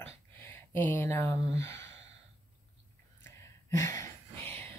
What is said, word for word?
And um